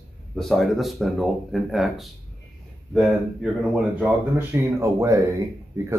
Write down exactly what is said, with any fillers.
the side of the spindle in X, then you're going to want to jog the machine away because